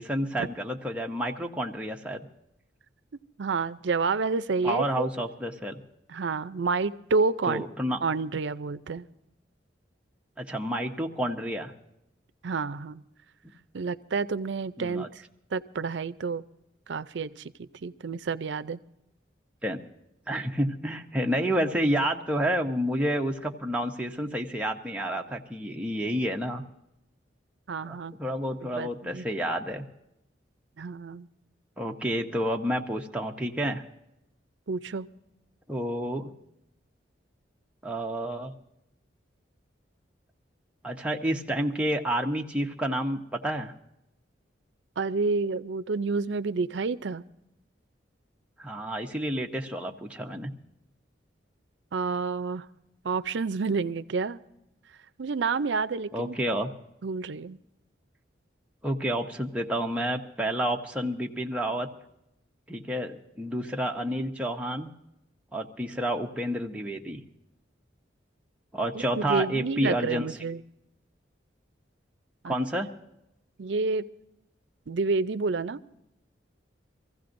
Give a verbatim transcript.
शायद गलत हो जाए, माइक्रोकॉन्ड्रिया शायद। हाँ, जवाब ऐसे सही है। Power house of the cell. हाँ, माइटोकॉन्ड्रिया बोलते हैं। अच्छा, माइटोकॉन्ड्रिया। हाँ हाँ, लगता है तुमने टेंथ तक पढ़ाई तो काफी अच्छी की थी, तुम्हें सब याद है। टेंथ नहीं, वैसे याद तो है मुझे, उसका प्रोनाउंसिएशन सही से याद नहीं आ रहा था कि यही है ना। हाँ हाँ, थोड़ा बहुत थोड़ा बहुत ऐसे याद है। हाँ, ओके, तो अब मैं पूछता हूँ, ठीक है? पूछो। तो आ, अच्छा, इस टाइम के आर्मी चीफ का नाम पता है? अरे वो तो न्यूज में भी दिखा ही था। हाँ, इसीलिए लेटेस्ट वाला पूछा मैंने। ऑप्शंस मिलेंगे क्या? मुझे नाम याद है लेकिन ओके भूल रही हूँ। ओके, ऑप्शन देता हूँ मैं। पहला ऑप्शन बिपिन रावत, ठीक है, दूसरा अनिल चौहान, और तीसरा उपेंद्र द्विवेदी, और चौथा एपी अर्जन सिंह। कौन सा? ये द्विवेदी बोला ना?